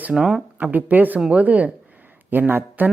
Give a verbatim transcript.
பேசணும். அப்படி பேசும்போது என் அத்தனை